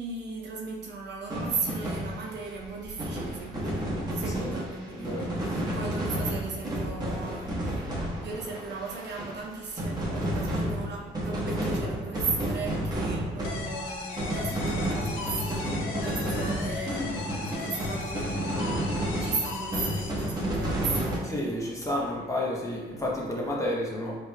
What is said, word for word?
trasmettono la loro passione della materia, è un po' difficile secondo me. Poi non so se ad esempio, io ad esempio una cosa che amo tantissimo è la spagnola, non mi piace un professore che sì, ci stanno un paio, sì, infatti in quelle materie sono